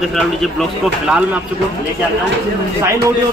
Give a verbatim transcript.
फिलहाल DJ blogs को फिलहाल मैं आप सबको लेके आ गया हूँ साइन ऑडियो